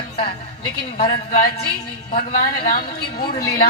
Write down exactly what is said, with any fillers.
लेकिन भरद्वाज जी भगवान राम की गूढ़ लीला